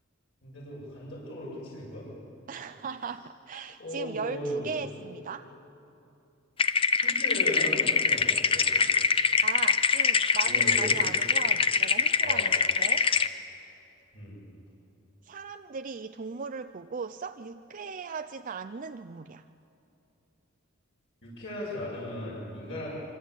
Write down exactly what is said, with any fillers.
지금 열두 개 했습니다. 아, 좀 많이 감이 안 오면 내가 힌트를 하나 줄게. 사람들이 이 동물을 보고 썩 유쾌하지는 않는 동물이야. 유쾌하지 않은 인간한테